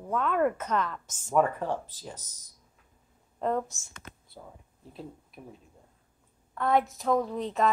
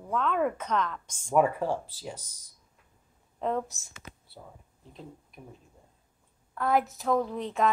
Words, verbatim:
Water cups. Water cups, yes. Oops. Sorry. You can, can redo that. I totally got